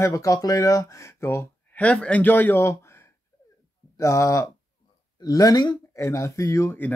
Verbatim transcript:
have a calculator. So have enjoy your uh, learning, and I'll see you in